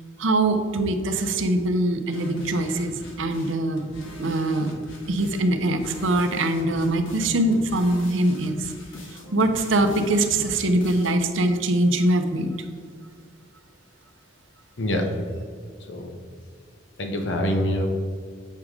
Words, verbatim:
how to make the sustainable living choices. And uh, uh, he's an expert. And uh, my question from him is, what's the biggest sustainable lifestyle change you have made? Yeah. So thank you for having me here.